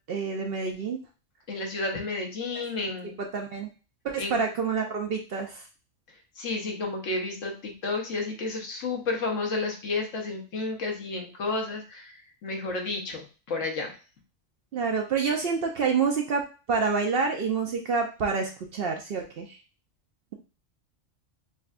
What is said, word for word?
Eh, de Medellín. En la ciudad de Medellín, en... Tipo también. Pues en... para como las rumbitas. Sí, sí, como que he visto TikToks y así que es súper famoso las fiestas en fincas y en cosas, mejor dicho, por allá. Claro, pero yo siento que hay música para bailar y música para escuchar, ¿sí o qué?